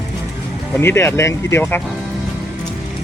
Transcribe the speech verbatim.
วันนี้แดดแรงทีเดียวครับ